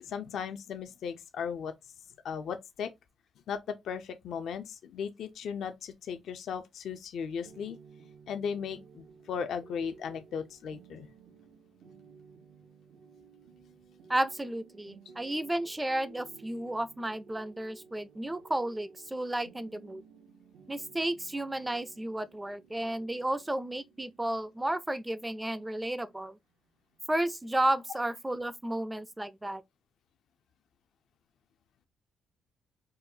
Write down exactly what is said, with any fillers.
Sometimes the mistakes are what's uh, what stick, not the perfect moments. They teach you not to take yourself too seriously, and they make for a great anecdotes later. Absolutely. I even shared a few of my blunders with new colleagues to lighten the mood. Mistakes humanize you at work, and they also make people more forgiving and relatable. First jobs are full of moments like that.